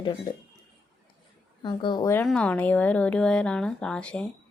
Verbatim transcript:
ഇതുണ്ട്. നമുക്ക് ഒരെണ്ണമാണ് ഈ വയർ, ഒരു വയറാണ്. പക്ഷേ